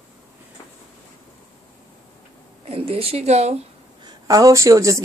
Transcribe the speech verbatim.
And there she go. I hope she'll just